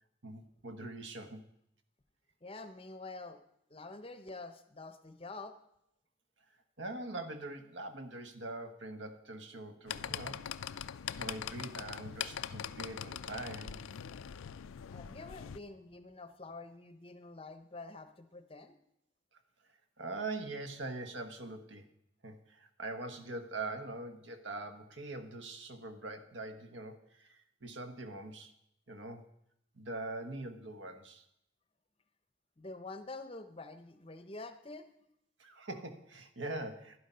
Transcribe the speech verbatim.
Moderation. Yeah, meanwhile, lavender just does the job. Yeah, lavender, lavender is the friend that tells you to, you know, to hydrate and just prepare on time. Have you ever been given a flower you didn't like but have to pretend? Ah, yes, ah, yes, absolutely. I once get, uh, you know, get a bouquet of those super bright dyed, you know, chrysanthemums, you know, the neon blue ones. The one that looked radi- radioactive? Yeah,